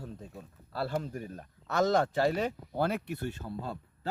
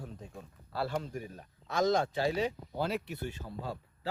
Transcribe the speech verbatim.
দেখুন আলহামদুলিল্লাহ, আল্লাহ চাইলে অনেক কিছুই সম্ভব।